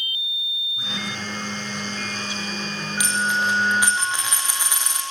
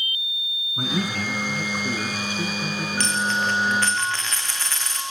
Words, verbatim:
My